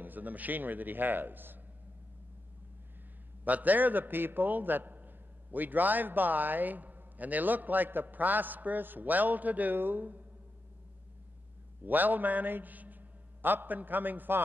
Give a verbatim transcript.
and the machinery that he has. But they're the people that we drive by, and they look like the prosperous, well-to-do, well-managed, up-and-coming farmers.